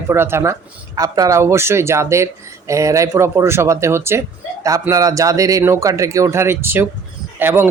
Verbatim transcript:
রায়পুরা থানা। আপনারা অবশ্যই যাদের রায়পুরা পৌরসভাতে হচ্ছে তা আপনারা যাদের এই নৌকাটাকে ওঠার ইচ্ছুক এবং